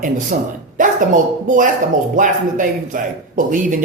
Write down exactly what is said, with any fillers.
and the Son. That's the most, boy, that's the most blasphemous thing you can say. Believe in